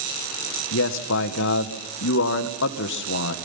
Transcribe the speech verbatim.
Yes, by God, you are an underswan.